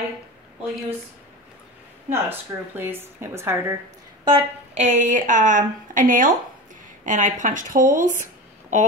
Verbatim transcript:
We'll use, not a screw please, it was harder, but a, um, a nail, and I punched holes